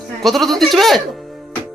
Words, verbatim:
কতটা দুধ দিচ্ছ ভাই?